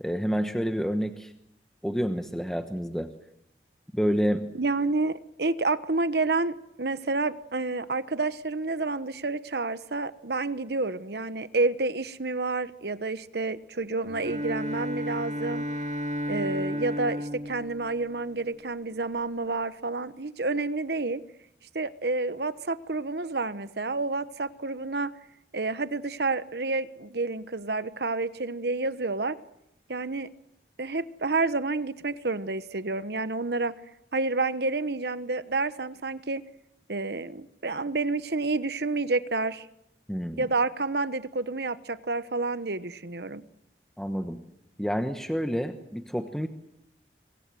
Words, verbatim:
E, hemen şöyle bir örnek oluyor mu mesela hayatınızda? Böyle Yani ilk aklıma gelen mesela e, arkadaşlarım ne zaman dışarı çağırsa ben gidiyorum. Yani evde iş mi var ya da işte çocuğumla ilgilenmem mi lazım? E, Ya da işte kendime ayırmam gereken bir zaman mı var falan hiç önemli değil. İşte e, WhatsApp grubumuz var mesela. O WhatsApp grubuna e, hadi dışarıya gelin kızlar bir kahve içelim diye yazıyorlar. Yani hep her zaman gitmek zorunda hissediyorum. Yani onlara hayır ben gelemeyeceğim de, dersem sanki e, ben- benim için iyi düşünmeyecekler ya da hmm, arkamdan dedikodumu yapacaklar falan diye düşünüyorum. anladım. Yani şöyle bir toplum